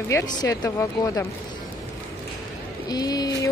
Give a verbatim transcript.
версия этого года. И